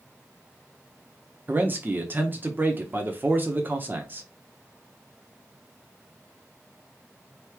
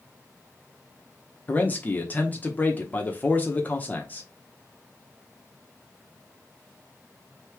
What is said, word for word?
Kerensky attempted to break it by the force of the Cossacks.